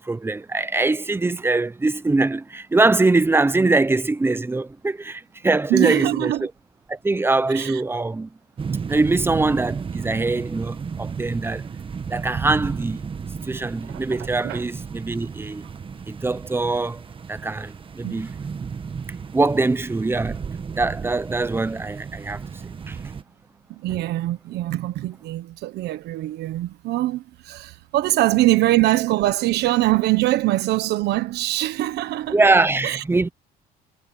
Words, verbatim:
problem. I, I see this uh, this thing that- the way I'm seeing this now, I'm seeing it like a sickness, you know. Yeah, I'm seeing it like a sickness. So I think uh, they should um maybe meet someone that is ahead, you know, of them that that can handle the situation. Maybe a therapist, maybe a a doctor that can maybe walk them through. Yeah, that that that's what I I have to say. Yeah, yeah, completely. Totally agree with you. Well, well, this has been a very nice conversation. I have enjoyed myself so much. Yeah, me